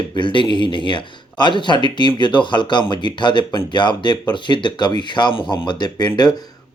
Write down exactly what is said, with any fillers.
Building ਹੀ ਨਹੀਂ ਹੈ। ਅੱਜ ਸਾਡੀ ਟੀਮ ਜਦੋਂ ਹਲਕਾ ਮਜੀਠਾ ਦੇ ਪੰਜਾਬ ਦੇ ਪ੍ਰਸਿੱਧ ਕਵੀ ਸ਼ਾਹ ਮੁਹੰਮਦ ਦੇ ਪਿੰਡ